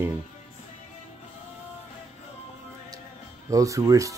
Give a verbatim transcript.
Those who wish